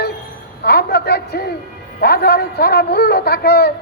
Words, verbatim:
আমরা দেখছি বাজারে ছাড়া মূল্য থাকে।